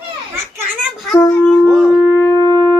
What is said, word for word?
কানে ভাত